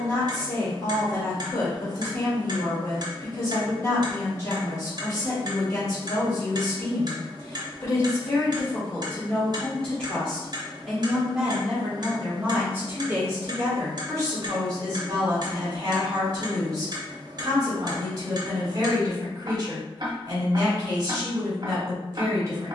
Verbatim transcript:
not say all that I could of the family you are with, because I would not be ungenerous or set you against those you esteem. But it is very difficult to know whom to trust, and young men never know their minds two days together. First suppose Isabella to have had heart to lose, consequently to have been a very different creature, and in that case she would have met with very different